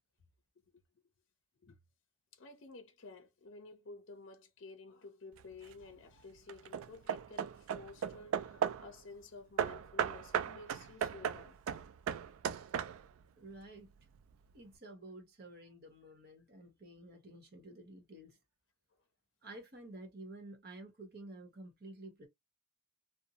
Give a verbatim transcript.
I think it can. When you put the much care into preparing and appreciating food, it can foster a sense of mindfulness. It makes you slow down. Right. It's about savoring the moment and paying attention to the details. I find that even I am cooking, I am completely present.